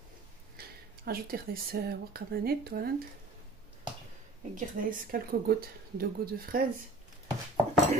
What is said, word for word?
Ajoutez les wakamanit, et quelques gouttes de goût de fraise.